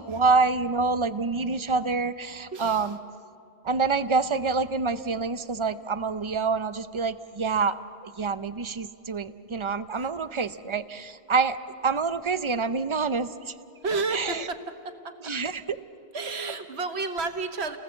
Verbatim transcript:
why, you know, like we need each other. Um, and then I guess I get like in my feelings because like I'm a Leo, and I'll just be like, yeah, yeah, maybe she's doing, you know, I'm I'm a little crazy, right? I I'm a little crazy, and I'm being honest. But we love each other